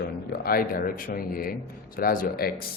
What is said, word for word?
your eye direction here, so that's your X.